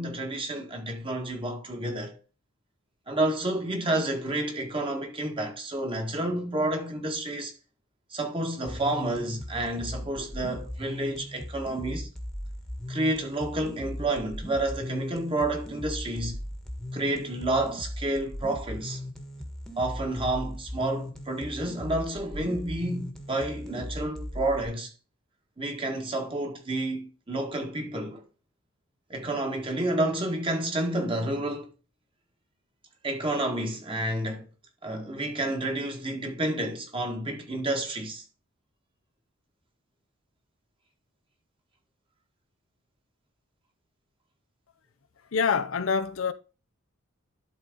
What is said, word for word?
the tradition and technology work together. And also it has a great economic impact. So natural product industries supports the farmers and supports the village economies, create local employment, whereas the chemical product industries create large scale profits, often harm small producers. And also when we buy natural products, we can support the local people economically, and also we can strengthen the rural economies, and uh, we can reduce the dependence on big industries. Yeah, and of the